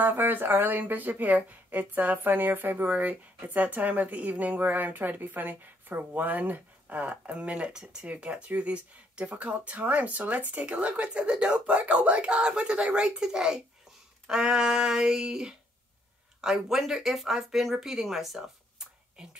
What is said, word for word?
Lovers, Arlene Bishop here. It's uh, Funnier February. It's that time of the evening where I'm trying to be funny for one uh, a minute to get through these difficult times. So let's take a look what's in the notebook. Oh my God, what did I write today? I, I wonder if I've been repeating myself. Interesting.